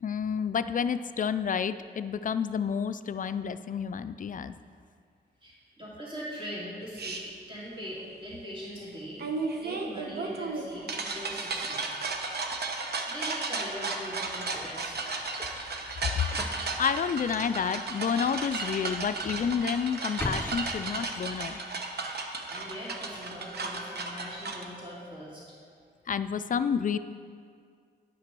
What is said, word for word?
Mm, but when it's done right, it becomes the most divine blessing humanity has. I don't deny that burnout is real, but even then, compassion should not burn out. And for some, greed